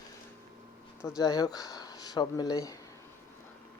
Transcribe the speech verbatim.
তো যাই হোক, সব মিলেই